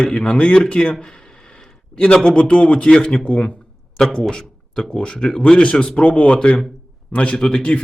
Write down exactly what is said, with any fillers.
і на нирки, і на побутову техніку також. також. Вирішив спробувати, значить, отакі